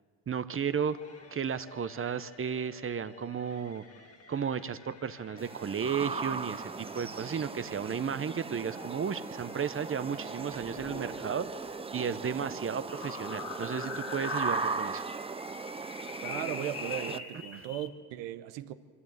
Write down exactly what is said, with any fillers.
No quiero que las cosas eh, se vean como, como hechas por personas de colegio ni ese tipo de cosas, sino que sea una imagen que tú digas como, uy, esa empresa lleva muchísimos años en el mercado y es demasiado profesional. No sé si tú puedes ayudarme con eso. Claro, voy a poder ayudarte con todo, que así como